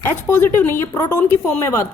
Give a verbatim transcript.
H positive नहीं, ये proton की फॉर्म में बात